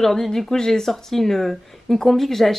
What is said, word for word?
Aujourd'hui du coup j'ai sorti une, une combi que j'ai achetée